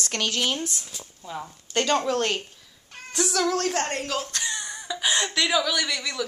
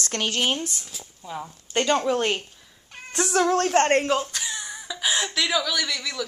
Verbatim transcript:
skinny jeans. Well, they don't really, this is a really bad angle. They don't really make me look